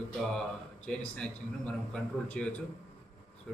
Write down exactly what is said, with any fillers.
Chain స్నాచింగ్ను మనం control చేయొచ్చు.